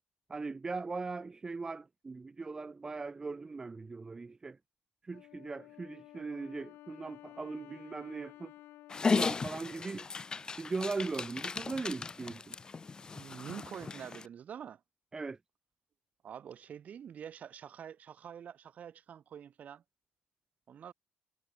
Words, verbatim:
Hani bir, bayağı şey var. Videolar bayağı gördüm ben videoları. İşte şu çıkacak, şu listelenecek, şundan alın bilmem ne yapın falan gibi videolar gördüm. Bu kadar ne istiyorsun? Meme coin'ler dediniz değil mi? Evet. Abi o şey değil mi diye şaka şakayla şakaya çıkan coin falan. Onlar